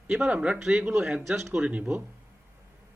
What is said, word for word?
এবার আমরা ট্রেগুলো অ্যাডজাস্ট করে নিব।